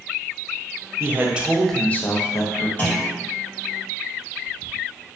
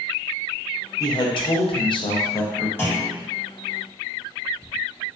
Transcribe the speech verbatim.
He had told himself that her beauty